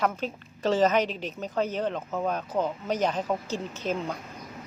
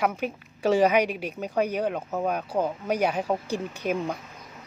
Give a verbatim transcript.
ทำพริกเกลือให้เด็กๆไม่ค่อยเยอะหรอกเพราะว่าก็ไม่อยากให้เขากินเค็มอ่ะ